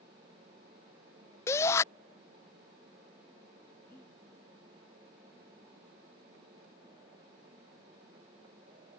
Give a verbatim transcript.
(no speech)